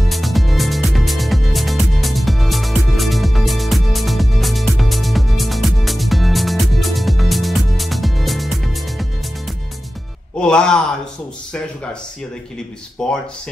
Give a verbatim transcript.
Olá, eu sou o Sérgio Garcia da Equilíbrio Esportes.